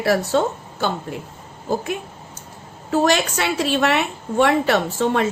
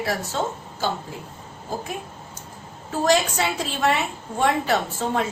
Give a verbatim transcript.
also complete. Okay, two x and three y one term, so multiply